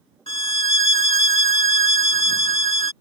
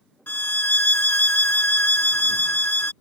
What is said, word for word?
(no speech)